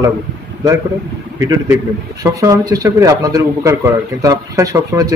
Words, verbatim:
লাগবে, দয়া করে ভিডিওটি দেখবেন। সবসময় আমি চেষ্টা করি আপনাদের উপকার করার, কিন্তু আপনারা সবসময়